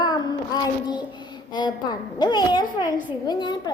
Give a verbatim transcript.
anti പണ്ട് വേറെ friends, ഇപ്പം ഞാൻ